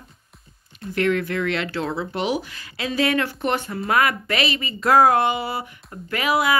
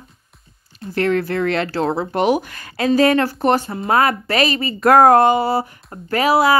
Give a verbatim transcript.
Very, very adorable. And then, of course, my baby girl, Bella.